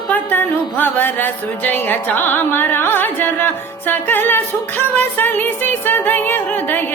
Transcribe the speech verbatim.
ಪತನುಭವರ ಸುಜಯ ಚಾಮರಾಜರ ಸಕಲ ಸುಖವ ಸಲಿಸಿ ಸದಯ ಹೃದಯ